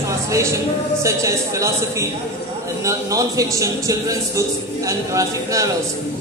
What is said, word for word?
translation such as philosophy, non-fiction, children's books and graphic novels.